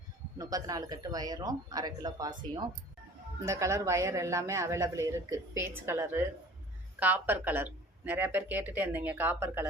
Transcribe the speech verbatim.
முப்பத்தி நாலு கட்டு வயரும் அரை கிலோ பாசியும். இந்த கலர் வயர் எல்லாமே அவைலபிள் இருக்குது. பேச் கலரு, காப்பர் கலர், நிறையா பேர் கேட்டுகிட்டே இருந்தீங்க காப்பர் கலர்.